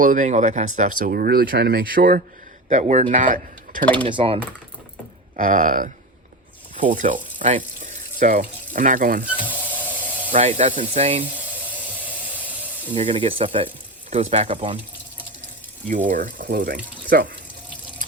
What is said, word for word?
clothing, all that kind of stuff. So we're really trying to make sure that we're not turning this on uh, full tilt, right? So I'm not going, right? That's insane. And you're gonna get stuff that goes back up on your clothing. So